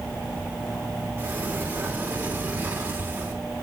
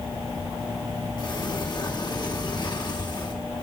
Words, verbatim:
(no speech)